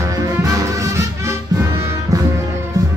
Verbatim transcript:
(no speech)